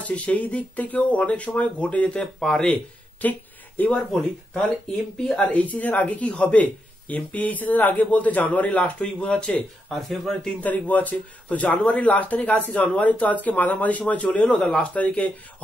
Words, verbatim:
সেই দিক থেকেও অনেক সময় ঘটে যেতে পারে। ঠিক, এবার বলি তাহলে এমপি আর এইচএস এর আগে কি হবে? এমপি এইচএস এর আগে বলতে জানুয়ারি লাস্ট উইক বোঝাচ্ছে আর ফেব্রুয়ারি তিন তারিখ বোঝাচ্ছে। তো জানুয়ারির লাস্ট তারিখ আজকে, জানুয়ারি তো আজকে মাঝামাঝি সময় চলে এলো, তার লাস্ট তারিখে